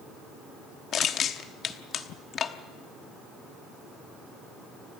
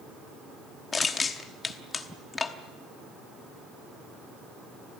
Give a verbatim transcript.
(no speech)